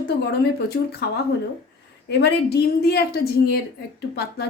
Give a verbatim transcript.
তো গরমে প্রচুর খাওয়া হলো। এবারে ডিম দিয়ে একটা ঝিঙের একটু পাতলা